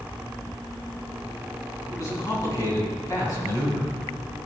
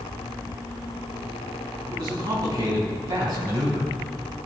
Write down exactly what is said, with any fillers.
It was a complicated, fast maneuver.